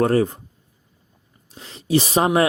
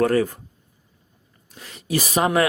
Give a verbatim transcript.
говорив. І саме